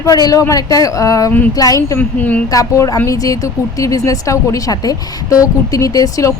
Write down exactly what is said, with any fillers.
তারপর এলো আমার একটা ক্লায়েন্ট কাপড়, আমি যেহেতু কুর্তির বিজনেসটাও করি সাথে, তো কুর্তি নিতে এসেছিলো,